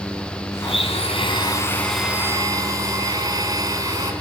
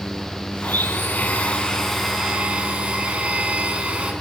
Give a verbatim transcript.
(no speech)